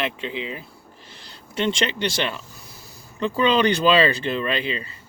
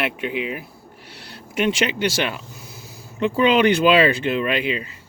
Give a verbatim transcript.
actor here. But then check this out. Look where all these wires go right here.